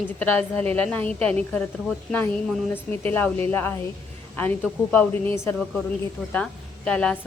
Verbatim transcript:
म्हणजे त्रास झालेला नाही, त्याने खरं तर होत नाही, म्हणूनच मी ते लावलेलं आहे. आणि तो खूप आवडीने सर्व करून घेत होता. त्याला